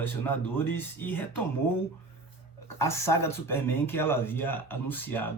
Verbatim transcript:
colecionadores e retomou a saga do Superman que ela havia anunciado.